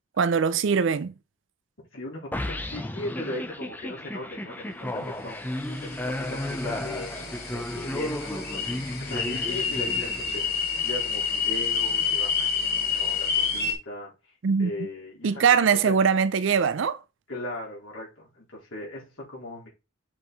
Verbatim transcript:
cuando lo sirven. Sí, una papita bien delgadita como que no se note, ¿no? Ya como fideos, lleva maní, ¿no? La sopita, Ujú. eh, y Y una carne comida. seguramente lleva, ¿no? Claro, correcto. Entonces, estos son como mis